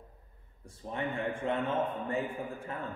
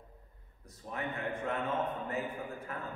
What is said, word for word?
The swineherd ran off and made for the town.